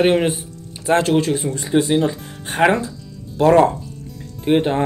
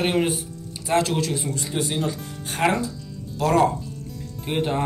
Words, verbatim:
Юмнаас зааж өгөөч гэсэн хүсэлтээс энэ бол харанга бороо. Тэгээд